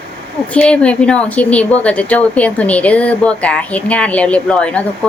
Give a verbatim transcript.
โอเคเพื่อนพี่น้องคลิปนี้บัวก็จะจบเพียงเท่านี้เด้อบัวก็เฮ็ดงานแล้วเรียบร้อยเนาะทุกคน